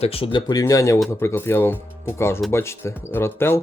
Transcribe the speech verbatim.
Так що для порівняння, от, наприклад, я вам покажу, бачите, Ratel